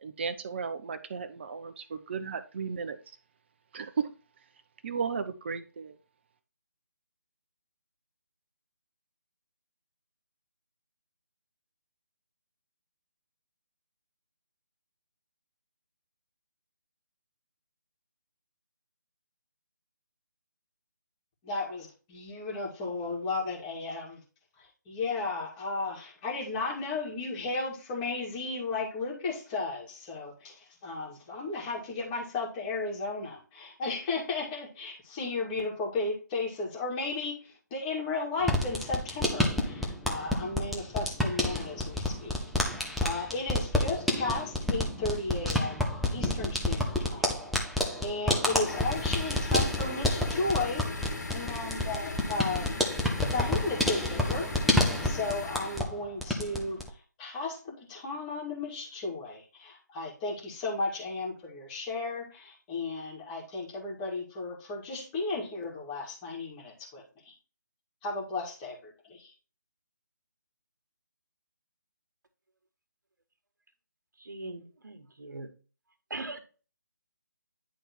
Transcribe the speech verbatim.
and dance around with my cat in my arms for a good hot three minutes. You all have a great day. That was beautiful. Love it, A M. Yeah, uh, I did not know you hailed from A Z like Lucas does. So um, I'm going to have to get myself to Arizona. See your beautiful pa- faces. Or maybe the in real life in September. Uh, I'm manifesting that as we speak. Uh, it is just past eight thirty a m Eastern Standard Time. And it is actually time for Miss Joy and uh, uh, Diane to take over. So I'm going to pass the baton on to Miss Joy. I thank you so much, A M, for your share, and I thank everybody for, for just being here the last ninety minutes with me. Have a blessed day, everybody. Jean, thank you.